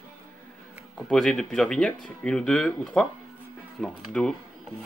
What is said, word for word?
composé de plusieurs vignettes, une ou deux ou trois, non, deux,